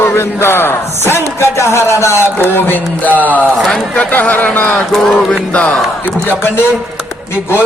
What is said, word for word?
ಗೋವಿಂದ సంకటహరణ గోవింద సంకటహరణ గోవింద. ఇప్పుడు చెప్పండి me go